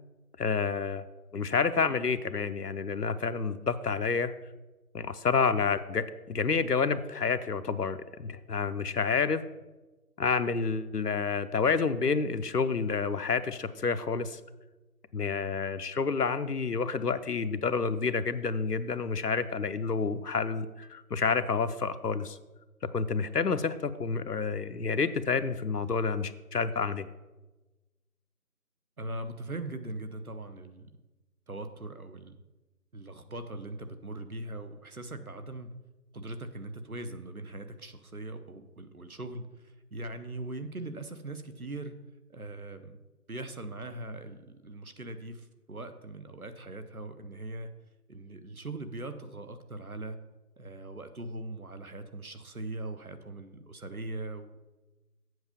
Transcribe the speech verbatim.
آآ ومش عارف أعمل إيه كمان يعني، لإنها فعلًا الضغط عليّا ومأثّرة على ج جميع جوانب حياتي يعتبر، يعني أنا مش عارف أعمل آه، توازن بين الشغل وحياتي الشخصية خالص. م الشغل عندي واخد وقتي بدرجة كبيرة جدًا، جدًا، ومش عارف ألاقي له حل، مش عارف أوفّق خالص، فكنت محتاج نصيحتك وم آآ يا ريت تساعدني في الموضوع ده، مش مش عارف أعمل إيه. أنا متفهم جدًا، جدًا طبعًا التوتر أو ال اللخبطة اللي أنت بتمُر بيها، وإحساسك بعدم قدرتك إن أنت توازن ما بين حياتك الشخصية و وال والشغل، يعني ويمكن للأسف ناس كتير آآ بيحصل معاها ال المشكلة دي في وقت من أوقات حياتها، وإن هي إن الشغل بيطغى أكتر على آآ وقتهم وعلى حياتهم الشخصية وحياتهم الأسرية.